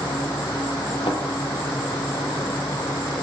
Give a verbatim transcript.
(no speech)